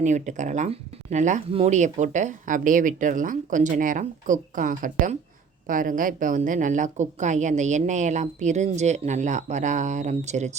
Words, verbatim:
பண்ணி விட்டுக்கறலாம். நல்லா மூடியை போட்டு அப்படியே விட்டுடலாம். கொஞ்ச நேரம் குக் ஆகட்டும். பாருங்கள், இப்போ வந்து நல்லா குக் ஆகி அந்த எண்ணெயெல்லாம் பிரிஞ்சு நல்லா வர ஆரம்பிச்சிருச்சு.